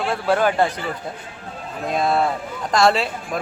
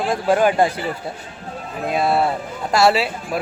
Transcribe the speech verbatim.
बरं वाटतं अशी गोष्ट. आणि आता आलोय